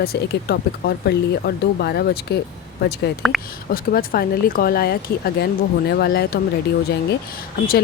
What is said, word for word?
से एक एक टॉपिक और पढ़ लिए और दो बारह बज के बज गए थे। उसके बाद फाइनली कॉल आया कि अगेन वो होने वाला है तो हम रेडी हो जाएंगे। हम चले